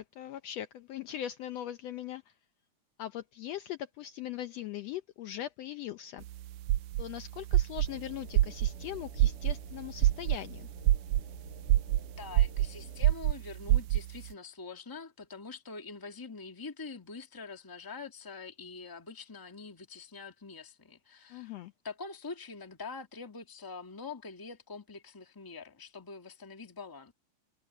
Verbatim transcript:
Это вообще как бы интересная новость для меня. А вот если, допустим, инвазивный вид уже появился, то насколько сложно вернуть экосистему к естественному состоянию? Да, экосистему вернуть действительно сложно, потому что инвазивные виды быстро размножаются, и обычно они вытесняют местные. Мгм. В таком случае иногда требуется много лет комплексных мер, чтобы восстановить баланс.